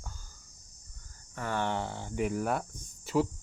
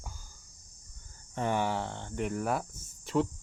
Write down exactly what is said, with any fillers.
อ่าเด่นละชุด